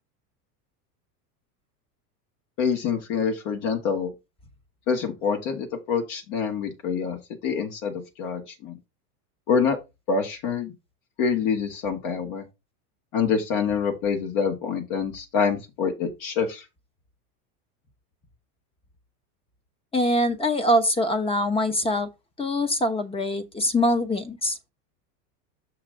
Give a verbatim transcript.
Raising fears for gentle feels important. It approaches them with curiosity instead of judgment. We're not pressured. Fear loses some power. Understanding replaces the avoidance. Time support that shift. And I also allow myself to celebrate small wins.